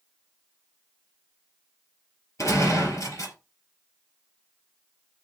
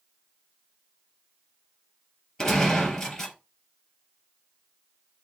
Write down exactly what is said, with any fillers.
(no speech)